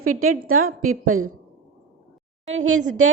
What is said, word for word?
benefited the people. After his death,